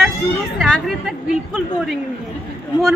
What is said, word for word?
शुरू से आखिर तक बिल्कुल बोरिंग नहीं है।